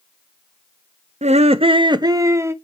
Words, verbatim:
(no speech)